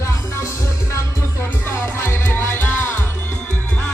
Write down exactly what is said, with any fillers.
นำบุญนำกุศลต่อไปในภายหน้า